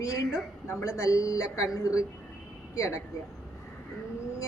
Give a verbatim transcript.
വീണ്ടും നമ്മൾ നല്ല കണ്ണിറുക്കി അടയ്ക്കുക.